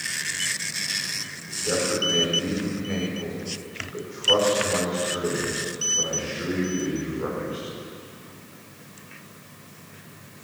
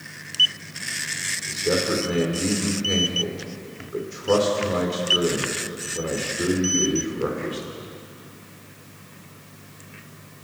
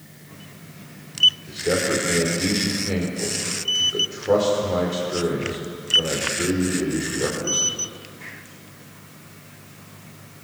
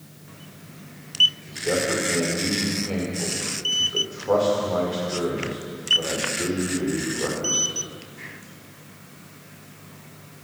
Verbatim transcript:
Effort may indeed be painful, but trust my experience when I assure you it is reckless.